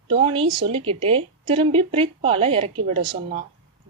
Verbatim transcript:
டோனி சொல்லிக்கிட்டே திரும்பி பிரித்பாலை இறக்கி விட சொன்னான்.